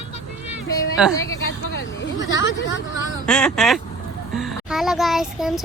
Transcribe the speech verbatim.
હાલો guys, કેમ